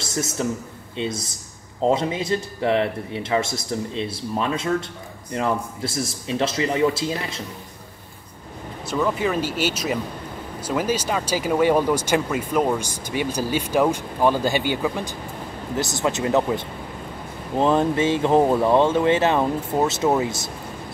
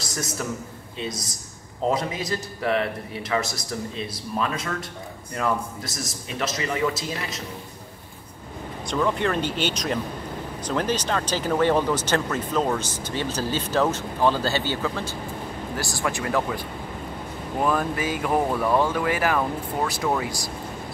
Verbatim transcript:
system is automated, uh, the, the entire system is monitored. You know, this is industrial IoT in action. So we're up here in the atrium. So when they start taking away all those temporary floors to be able to lift out all of the heavy equipment, this is what you end up with. One big hole all the way down, four stories.